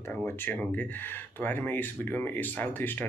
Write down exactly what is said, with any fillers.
वो अच्छे होंगे। तो आज मैं इस वीडियो में इस साउथ ईस्टर्न